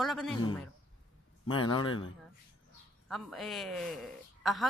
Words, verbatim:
Wala pa na yung numero. May, ano rin eh. Um, eh, ahang